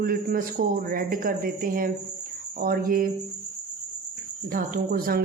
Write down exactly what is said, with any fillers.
litmus को red कर देते हैं और ये दांतों को जंग